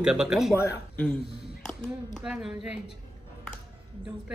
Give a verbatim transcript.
Abacaxi. Vambora. Hum. Hum, não, gente.